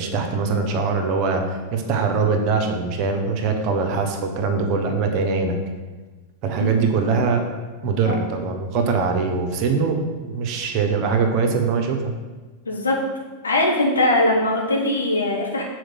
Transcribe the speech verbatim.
مش تحت مثلا شعار اللي هو افتح الرابط ده عشان المشاهد مشاهد قبل الحذف والكلام ده كله، اما تاني عينك. فالحاجات دي كلها مضرة طبعا، خطر عليه، وفي سنه مش هتبقى حاجة كويسة إن هو يشوفها. بالظبط. عارف انت لما قلت لي افتح